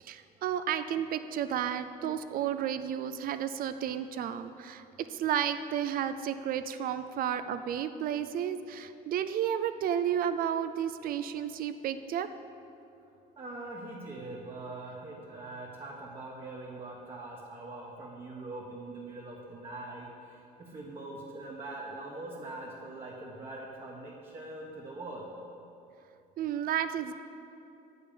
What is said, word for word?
Oh, I can picture that. Those old radios had a certain charm. It's like they held secrets from far away places. Did he ever tell you about the stations he picked up? Uh, he did, but he uh, talked about hearing broadcasts uh, from Europe in the middle of the night. It felt most uh, ma- almost magical, like a direct connection to the world. Hmm, that's